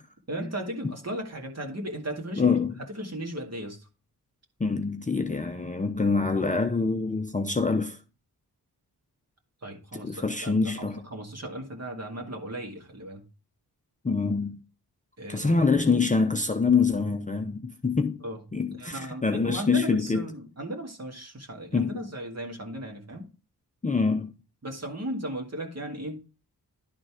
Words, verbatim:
انت هتيجي اصلا لك حاجه، انت هتجيب، انت هتفرش النسبه، اه. هتفرش النسبه قد ايه يا اسطى؟ مم، كتير يعني، ممكن على الأقل خمستاشر ألف طيب خمستاشر، فرش ده النيش ده. خمستاشر ألف ده ده مبلغ قليل، خلي بالك. مم. آه، بس احنا ما عندناش نيش يعني، كسرناه من زمان فاهم. اه احنا ما ايوه عندناش نيش عندنا، في بس البيت. عندنا بس مش مش ع- عندنا مم. زي زي مش عندنا يعني، فاهم. مم. بس عموما زي ما قلت لك يعني ايه،